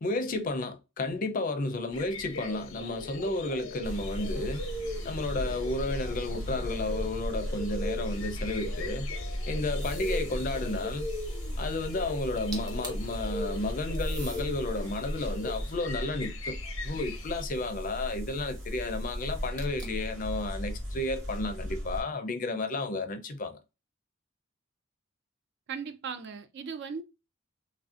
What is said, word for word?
முயற்சி பண்ணலாம். கண்டிப்பா வரும்னு சொல்ல முயற்சி பண்ணலாம். நம்ம சொந்த ஊர்களுக்கு நம்ம வந்து, நம்மளோட உறவினர்கள், உற்றார்கள் அவர்களோட கொஞ்சம் நேரம் வந்து செலவிட்டு, இந்த பண்டிகையை கொண்டாடினால், அது வந்து அவங்களோட ம ம ம மகன்கள், மகள்களோட மனதில வந்து அவ்ளோ நல்லா நிக்கும். "ஓ! இப்படிலாம் செய்வாங்களா? இதெல்லாம் எனக்கு தெரியாது. நம்ம அங்கலாம் பண்ணவே இல்லையே. நம்ம நெக்ஸ்ட் இயர் பண்ணலாம் கண்டிப்பா." அப்படிங்கிற மாரிலாம் அவங்க நெனச்சுப்பாங்க. கண்டிப்பாங்க. இது வந்து